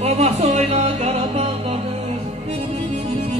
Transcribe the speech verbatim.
Babasıyla Karabağ'dadır.